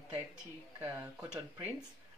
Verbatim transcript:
synthetic uh, cotton prints